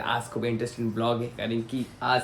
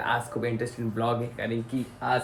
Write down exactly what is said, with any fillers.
आज खूप interesting blog आहे कारण की आज